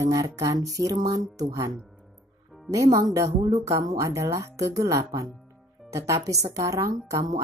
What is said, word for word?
Dengarkan firman Tuhan. Memang dahulu kamu adalah kegelapan, tetapi sekarang kamu